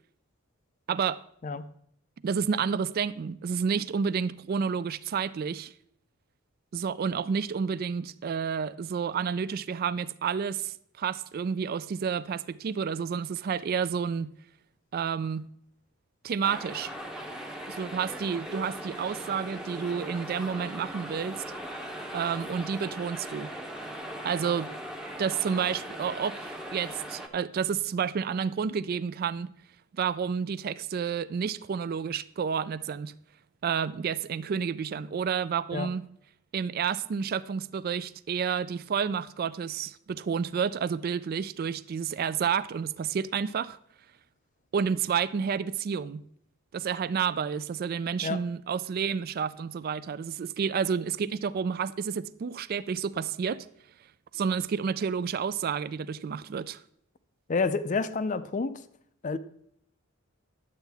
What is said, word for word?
Aber ja. Das ist ein anderes Denken. Es ist nicht unbedingt chronologisch zeitlich so, und auch nicht unbedingt äh, so analytisch, wir haben jetzt alles, passt irgendwie aus dieser Perspektive oder so, sondern es ist halt eher so ein ähm, thematisch. Also du hast die, du hast die Aussage, die du in dem Moment machen willst, ähm, und die betonst du. Also, dass zum Beispiel, ob jetzt, dass es zum Beispiel einen anderen Grund gegeben kann, warum die Texte nicht chronologisch geordnet sind, äh, jetzt in Königebüchern, oder warum ja. im ersten Schöpfungsbericht eher die Vollmacht Gottes betont wird, also bildlich durch dieses er sagt und es passiert einfach, und im zweiten her die Beziehung, dass er halt nahbar ist, dass er den Menschen ja. aus Lehm schafft und so weiter. Das ist, es geht also, es geht nicht darum, ist es jetzt buchstäblich so passiert, sondern es geht um eine theologische Aussage, die dadurch gemacht wird. Ja, ja, sehr, sehr spannender Punkt.